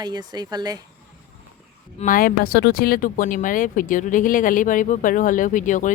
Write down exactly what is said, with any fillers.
আহি আছে ইফালে মায়ে বাছত উঠিলে টোপনি মাৰে ভিডিঅ'টো দেখিলে গালি পাৰিব পাৰোঁ হ'লেও ভিডিঅ' কৰি